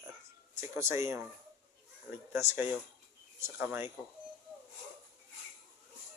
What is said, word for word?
At check ko sa inyo, ligtas kayo sa kamay ko.